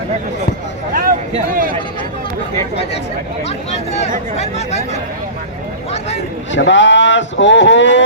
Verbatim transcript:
शाबाश ओहो